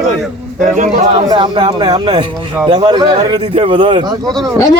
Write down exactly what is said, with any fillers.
আমরা আমরা আমরা আমরা রেফারি রেফারি দিতে হবে ধরেন